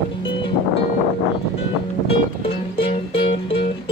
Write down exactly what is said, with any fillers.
(no speech)